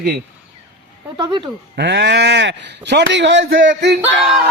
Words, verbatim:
কি টমেটো? হ্যাঁ, সঠিক হয়েছে। তিনটা